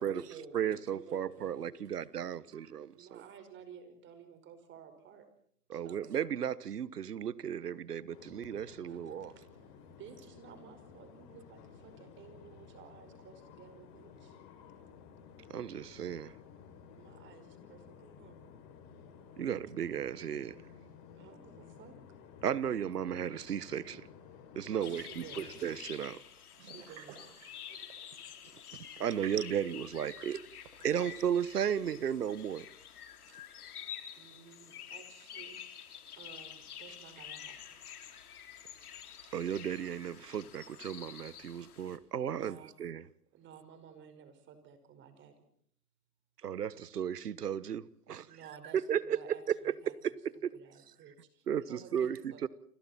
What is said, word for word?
spread spread so far apart, like you got Down syndrome or something. My eyes not even don't even go far apart. Oh, well, maybe not to you because you look at it every day, but to me that shit a little off. Bitch, it's not my fault. You look like a fucking alien with your eyes close together, bitch. I'm just saying. My eyes is perfectly normal. You got a big ass head. I know your mama had a C-section. There's no way she puts that shit out. I know your daddy was like, it, it don't feel the same in here no more. Oh, your daddy ain't never fucked back with your mama after you was born. Oh, I understand. No, my mama ain't never fucked back with my daddy. Oh, that's the story she told you? No, that's, no, actually, that's a stupid ass bitch. That's the story she told you.